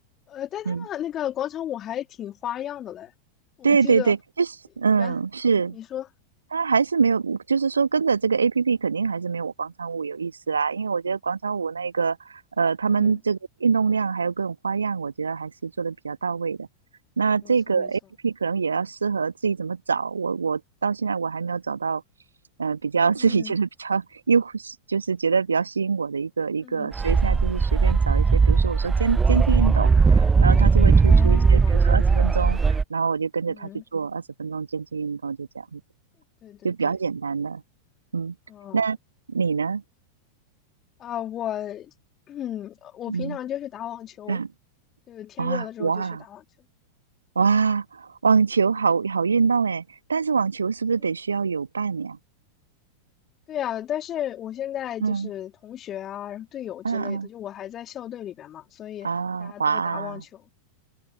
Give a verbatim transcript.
呃，但他嗯。们那个广场舞还挺花样的嘞，我记得对对对，就是原嗯，是。你说。它还是没有就是说跟着这个 APP 肯定还是没有我广场舞有意思啦。因为我觉得广场舞那个，呃，他们嗯。这个运动量还有各种花样，我觉得还是做得比较到位的。那没这个错没错。APP 可能也要适合自己怎么找，我我到现在我还没有找到，呃，比较自己觉嗯。得比较又就是觉得比较吸引我的一个一个，嗯。所以现在就是随便找一些，比如说我说监监听运动，然后它就会推出这个比如说二十分钟，然后我就跟着它去嗯。做二十分钟监听运动，就这样子。对就比较对对。简单的，嗯，嗯。那你呢？啊，我我平嗯。常就是打网球，嗯。就是天热啊，的时候就去哇。打网球。哇，网球好好运动哎，但是网球是不是得需要有伴呀？对啊，但是我现在就嗯。是同学啊，队友之类的，嗯嗯。就我还在校队里边嘛，所以大啊，家都打网哇。球。